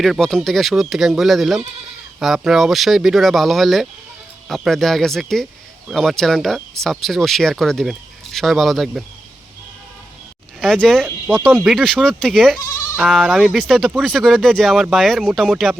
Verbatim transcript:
ভিডিওর প্রথম থেকে শুরু থেকে আমি বলে দিলাম। আর আপনারা অবশ্যই ভিডিওটা ভালো হলে আপনারা দেখা গেছে কি আমার চ্যানেলটা সাবস্ক্রাইব ও শেয়ার করে দিবেন। সবাই ভালো থাকবেন। এই যে প্রথম ভিডিও শুরু থেকে আর আমি বিস্তারিত পরিচয় করে দিই যে আমার ভাইয়ের মোটামুটি